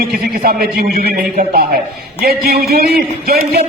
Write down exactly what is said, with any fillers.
किसी के सामने जी हुजूरी नहीं करता है। ये जी हुजूरी जो इनके